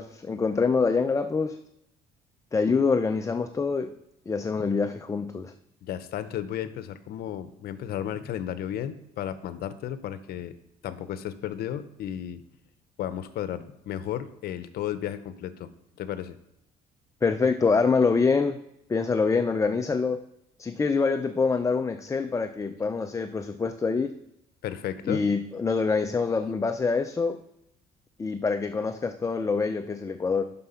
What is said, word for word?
encontremos allá en Galápagos, te ayudo, organizamos todo y hacemos el viaje juntos. Ya está, entonces voy a empezar como, voy a empezar a armar el calendario bien para mandártelo, para que tampoco estés perdido y podamos cuadrar mejor el, todo el viaje completo. ¿Te parece? Perfecto, ármalo bien, piénsalo bien, organízalo. Si quieres, igual yo te puedo mandar un Excel para que podamos hacer el presupuesto ahí. Perfecto. Y nos organicemos en base a eso y para que conozcas todo lo bello que es el Ecuador.